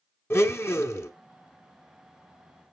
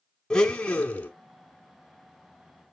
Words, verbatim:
(no speech)